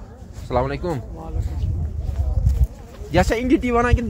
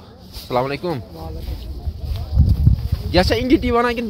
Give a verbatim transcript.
अस्सलाम वालेकुम। जैसे इनकी टीवाना